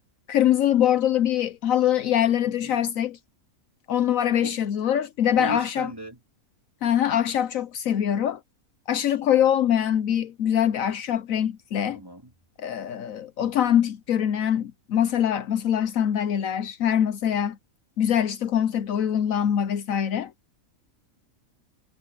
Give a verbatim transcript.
Kırmızılı bordolu bir halı yerlere düşersek on numara beş yıldız olur. Bir de ben O iş ahşap, bende. hı hı, ahşap çok seviyorum. Aşırı koyu olmayan bir güzel bir ahşap renkle Tamam. e, otantik görünen masalar, masalar, sandalyeler, her masaya güzel işte konsepte uygun lamba vesaire.